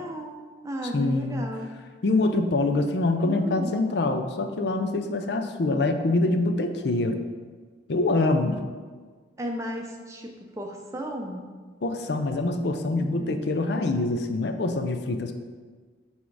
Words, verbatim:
Ah, que Sim. legal. E um outro polo gastronômico é o Mercado Central. Só que lá eu não sei se vai ser a sua. Lá é comida de botequeiro. Eu amo. É mais tipo porção? Porção, mas é uma porção de botequeiro raiz, assim. Não é porção de fritas